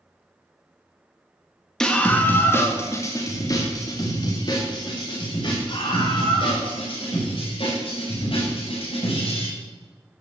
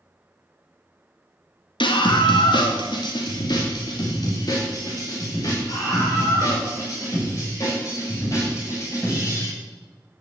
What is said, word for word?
(no speech)